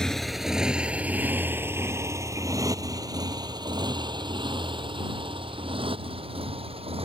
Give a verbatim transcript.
(no speech)